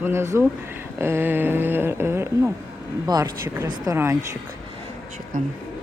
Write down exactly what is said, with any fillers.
Внизу е, е, ну, барчик, ресторанчик, чи там